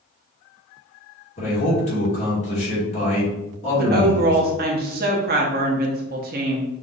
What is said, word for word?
but I hope to accomplish it by other means. Overall, I am so proud of our invincible team.